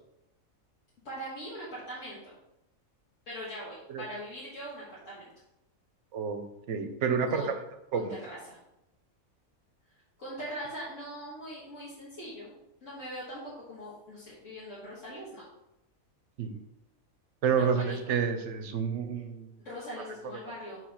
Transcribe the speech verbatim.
Para mí, un apartamento. Pero ya voy. Pero- Para vivir yo, un apartamento. ok, pero un Con, apartamento, con ¿cómo? terraza. Con terraza, no, muy, muy sencillo. No me veo tampoco como, no sé, viviendo en Rosales, no. Sí. Pero Rosales, Normalito. que es, es un, un- una Rosales es como el recorrido. barrio.